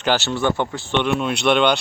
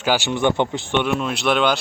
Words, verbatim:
Karşımızda Papuç Store'un oyuncuları var.